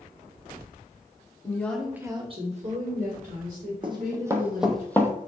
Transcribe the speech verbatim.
Knotted caps and flowing neckties, they convey little age.